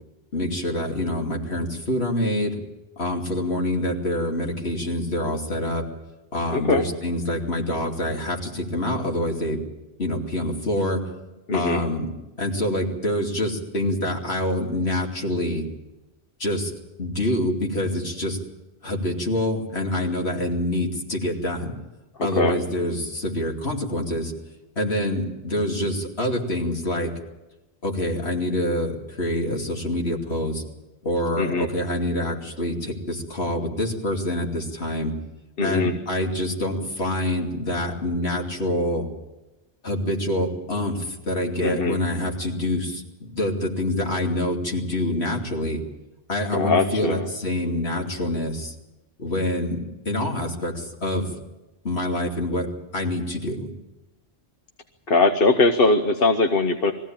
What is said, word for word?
make sure that, you know, my parents' food are made um, for the morning, that their medications, they're all set up. Um, Okay. there's things like my dogs, I have to take them out, otherwise they, you know, pee on the floor. Mhm. Um, and so like there's just things that I'll naturally just do because it's just habitual and I know that it needs to get done. Okay. Otherwise, there's severe consequences. And then there's just other things like, okay, I need to create a social media post, or Mhm. okay, I need to actually take this call with this person at this time. And Mhm. I just don't find that natural habitual umph that I get when Mhm. I have to do s- the, the things that I know to do naturally. I, I want to feel Gotcha. that same naturalness when in all aspects of my life and what I need to do. Gotcha. Okay, so it sounds like when you put